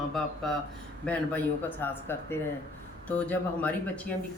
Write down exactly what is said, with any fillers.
माँ बाप का, बहन भाइयों का साथ करते रहें। तो जब हमारी बच्चियाँ भी